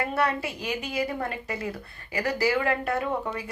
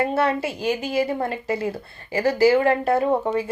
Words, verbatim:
అంటే ఏది ఏది మనకు తెలియదు. ఏదో దేవుడు అంటారు, ఒక విగ్రహం